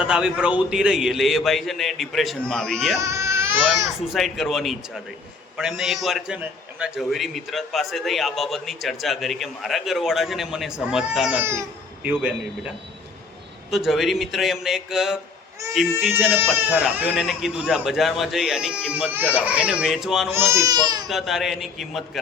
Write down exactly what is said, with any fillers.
આવી પ્રવૃત્તિ રહી એટલે એ ભાઈ છે ને ડિપ્રેશનમાં આવી ગયા, તો એમને સુસાઇડ કરવાની ઈચ્છા થઈ. પણ એમને એકવાર છે ને એમના ઝવેરી મિત્ર પાસે થઈ આ બાબતની ચર્ચા કરી કે મારા ઘરવાળા છે ને મને સમજતા નથી. એવું બેન બેટા, તો ઝવેરી મિત્રએ એમને એક કિંમતી છે ને પથ્થર આપ્યો ને એને કીધું જા બજારમાં જઈ એની કિંમત કરાવ. એને વેચવાનું નથી, ફક્ત તારે એની કિંમત કરાવ.